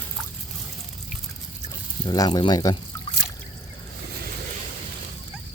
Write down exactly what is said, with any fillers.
เดี๋ยวล้างใบไม้ก่อน